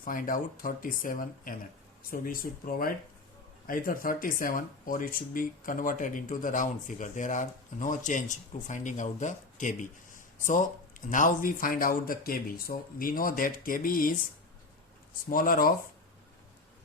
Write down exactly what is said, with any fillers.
find out thirty-seven millimeters. So we should provide either thirty-seven or it should be converted into the round figure. There are no change to finding out the K B. So now we find out the K B. So we know that K B is smaller of